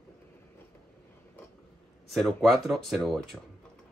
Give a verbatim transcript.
cero cuatro cero ocho.